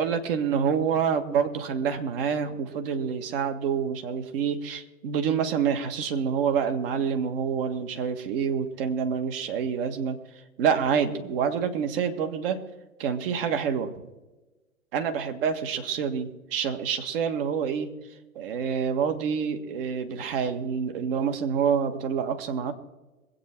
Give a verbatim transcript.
باقول لك إن هو برضه خلّاه معاه وفضل يساعده ومش عارف إيه، بدون مثلًا ما يحسّسه إن هو بقى المعلِّم وهو اللي مش عارف إيه والتاني ده ما لوش أي لازمة، لأ عادي. وعايز أقول لك إن سيد برضه ده كان فيه حاجة حلوة، أنا باحبها في الشخصية دي، الش الشخصية اللي هو إيه، آآ راضي آآ بالحال، اللي هو مثلًا هو بيطلّع أقصى ما عنده